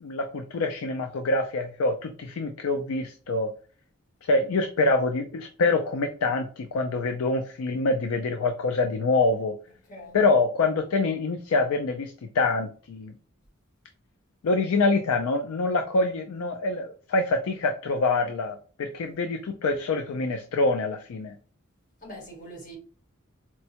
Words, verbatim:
la cultura cinematografica che ho, tutti i film che ho visto, cioè io speravo di, spero come tanti quando vedo un film di vedere qualcosa di nuovo, certo. Però quando te ne inizi a averne visti tanti, l'originalità non, non la cogli, no, fai fatica a trovarla, perché vedi tutto è il solito minestrone alla fine. Vabbè, sì, quello sì.